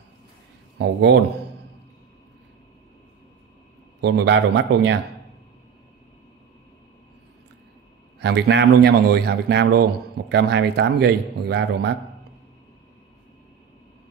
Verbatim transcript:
Màu gold, gold mười ba Pro Max luôn nha. Hàng Việt Nam luôn nha mọi người, hàng Việt Nam luôn, một trăm hai mươi tám gi bi mười ba Pro Max.